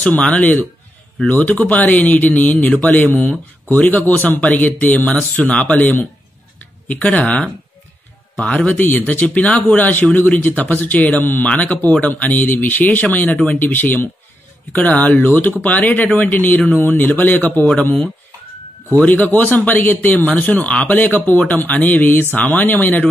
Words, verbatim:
మానలేదు. లోతుకు పారే నీటిని నిలుపలేము, కోరిక కోసం పరిగెత్తే మనస్సు నాపలేము. ఇక్కడ పార్వతి ఎంత చెప్పినా కూడా శివుని గురించి తపస్సు చేయడం మానకపోవడం అనేది విశేషమైనటువంటి విషయము. ఇక్కడ లోతుకు పారేటటువంటి నీరును నిలపలేకపోవడము, కోరిక కోసం పరిగెత్తే మనసును ఆపలేకపోవటం అనేవి సామాన్యమైనటువంటి